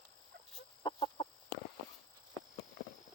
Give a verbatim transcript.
(no speech)